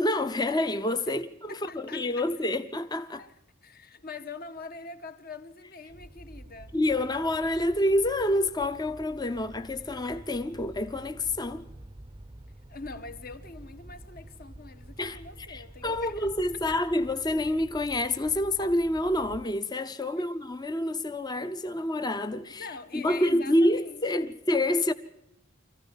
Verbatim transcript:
Não, peraí, você que não falou quem é você. Mas eu namoro ele há quatro anos e meio, minha querida. E eu namoro ele há três anos. Qual que é o problema? A questão não é tempo, é conexão. Não, mas eu tenho muito mais conexão com eles do que com você, eu tenho Como certeza. você sabe? Você nem me conhece, você não sabe nem meu nome. Você achou meu número no celular do seu namorado. Não, e- é Você diz exatamente. ser, ser seu